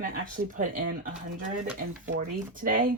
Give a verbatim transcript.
I'm gonna actually put in one hundred forty today.